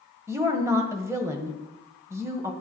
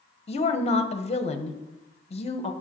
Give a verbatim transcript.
You are not a villain. You are